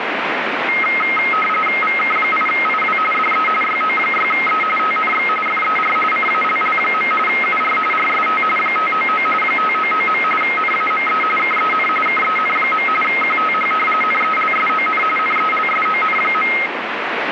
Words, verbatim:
(no speech)